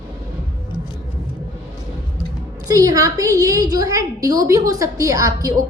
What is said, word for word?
तो यहाँ पे ये जो है ड्यू भी हो सकती है आपकी,